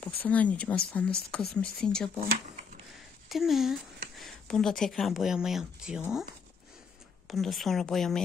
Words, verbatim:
Baksana anneciğim, aslan nasıl kızmış sincaba. Değil mi? Bunu da tekrar boyama yap diyor. Bunu da sonra boyama